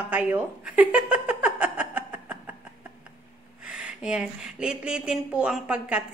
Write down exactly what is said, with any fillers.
kayo. Ayan. Lit-litin po ang pagkat